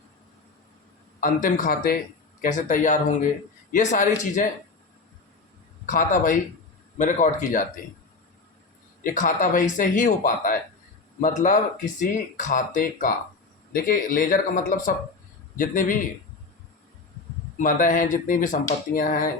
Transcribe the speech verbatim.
अंतिम खाते कैसे तैयार होंगे, ये सारी चीज़ें खाता बही में रिकॉर्ड की जाती हैं। ये खाता बही से ही हो पाता है। मतलब किसी खाते का, देखिए लेजर का मतलब सब जितनी भी मदें हैं, जितनी भी संपत्तियां हैं,